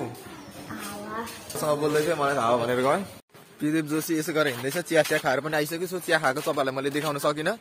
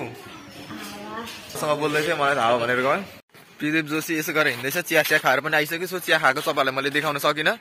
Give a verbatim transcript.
सँग बोल्दै थिएँ मलाई थाहा भनेर गयो। प्रदीप जोशी यसो गरेर हिँड्दैछ, चिया चिया खाएर पनि आइसक्यो। सो चिया खाएको तपाईँलाई मैले देखाउन सकिनँ।